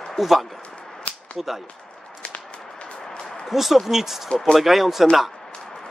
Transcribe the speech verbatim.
Uwaga, podaję. Kłusownictwo polegające na